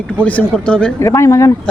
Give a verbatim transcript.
একটু পরিশ্রম করতে হবে। এটা পানি মাজন